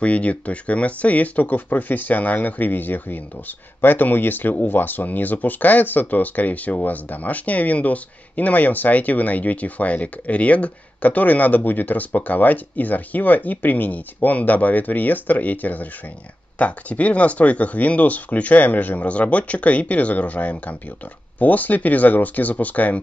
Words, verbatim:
Poedit точка эм эс си есть только в профессиональных ревизиях Windows. Поэтому, если у вас он не запускается, то, скорее всего, у вас домашняя Windows, и на моем сайте вы найдете файлик reg, который надо будет распаковать из архива и применить. Он добавит в реестр эти разрешения. Так, теперь в настройках Windows включаем режим разработчика и перезагружаем компьютер. После перезагрузки запускаем